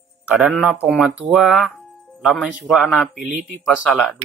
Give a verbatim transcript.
Kadanna pematua lamai surana Filipi pasal